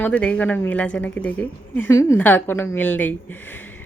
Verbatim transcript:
আমাদের দেখি কোনো মিল আছে নাকি, দেখি না কোনো মিল নেই।